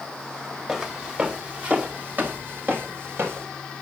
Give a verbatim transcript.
(no speech)